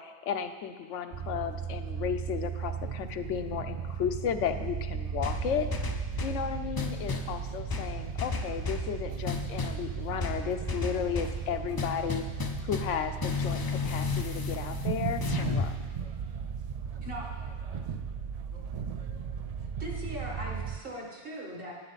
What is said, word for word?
And I think run clubs and races across the country being more inclusive, that you can walk it, you know what I mean, is also saying, okay, this isn't just an elite runner. This literally is everybody who has the joint capacity to get out there can run. You know, this year I saw too that